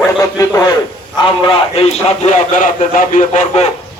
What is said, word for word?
একত্রিত হয়ে আমরা এই সাথিয়া বেড়াতে ঝাঁপিয়ে পড়বো।